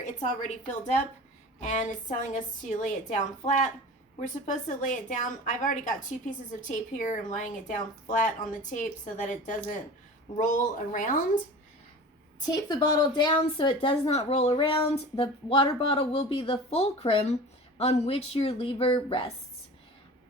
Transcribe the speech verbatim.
It's already filled up and it's telling us to lay it down flat. We're supposed to lay it down. I've already got two pieces of tape here. I'm laying it down flat on the tape so that it doesn't roll around. Tape the bottle down so it does not roll around. The water bottle will be the fulcrum on which your lever rests.